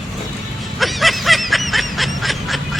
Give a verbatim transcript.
(no speech)